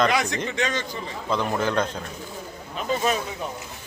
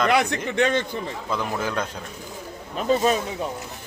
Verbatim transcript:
పదమూడు వేలు రాశారండి.